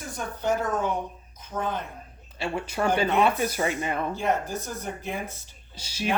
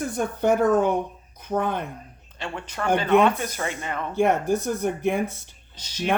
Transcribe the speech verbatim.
This is a federal crime. And with Trump against, in office right now. Yeah, this is against... She